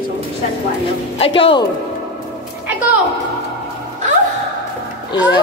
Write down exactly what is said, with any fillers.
Echo! Echo! Ah! Yeah.